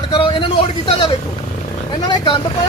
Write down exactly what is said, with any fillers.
ਕਰੋ ਇਹਨਾਂ ਨੂੰ ਆਊਟ ਕੀਤਾ ਜਾਵੇ। ਇਹਨਾਂ ਨੇ ਗੰਦ ਪਾਇਆ।